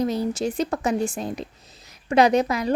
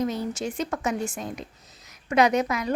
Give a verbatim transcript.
వేయించేసి పక్కన తీసేయండి. ఇప్పుడు అదే ప్యాన్లో